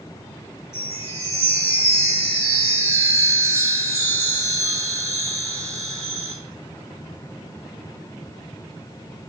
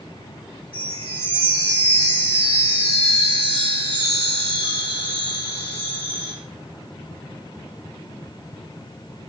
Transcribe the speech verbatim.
(no speech)